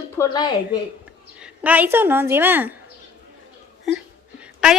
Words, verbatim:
Nggak itu non sih mah.